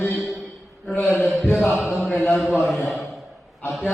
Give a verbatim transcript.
ലഭ്യത നമുക്ക് എല്ലാവർക്കും അറിയാം.